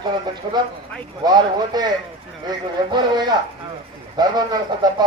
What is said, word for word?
పెట్టుకున్నాం. వారు పోతే మీకు ఎవ్వరు పోయినా ధర్మం తెలుస్తుంది తప్ప